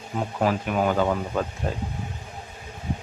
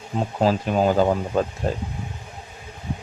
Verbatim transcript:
মুখ্যমন্ত্রী মমতা বন্দ্যোপাধ্যায়।